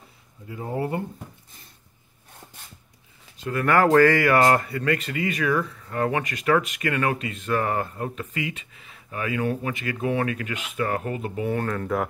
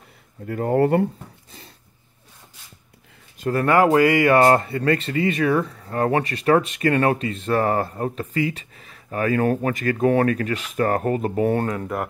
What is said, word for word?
I did all of them. So then that way uh, it makes it easier uh, once you start skinning out these uh, out the feet. Uh, you know, once you get going, you can just uh, hold the bone and uh,